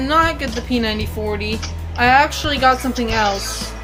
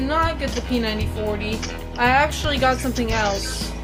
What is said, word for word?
not get the P ninety forty. I actually got something else.